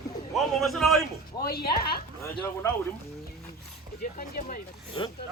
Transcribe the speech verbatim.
Wao umesema wao imbo? Oh yeah. Unajua kuna ulimu?